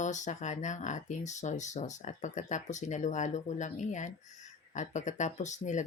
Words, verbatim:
saka ng ating soy sauce. At pagkatapos sinalo-halo ko lang iyan, at pagkatapos nilagay